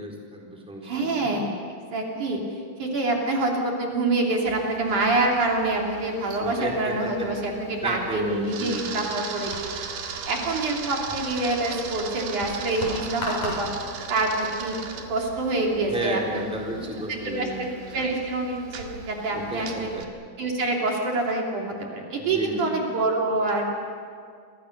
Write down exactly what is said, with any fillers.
ব্যস্ত থাকবে সমস্যা নেই। হ্যাঁ, এক্সাক্টলি সেটাই আপনার হয়তোবা আপনি ঘুমিয়ে গেছেন। আপনাকে মায়ার কারণে, আপনাকে ভালোবাসার কারণে হয়তোবা সে আপনাকে ডাকেনি। ডাকেনি। নিজেই ইচ্ছা করে গিয়েছে। এখন যেরকম আপনি রিয়ালাইজ করছেন যে আসলে এই জিনিসটা হয়তোবা তার প্রতি কষ্ট হয়ে গিয়েছে। হ্যাঁ, আপনার হ্যাঁ, তাদের চেয়ে কষ্ট হয়েছে। প্রিপারেশন নিচ্ছেন যাতে আপনি একদম আসলে ঠিক কথা। ফিউচার এ কষ্টটা তাকে কমাতে পারেন। এটাই জি, কিন্তু জি। অনেক বড় আর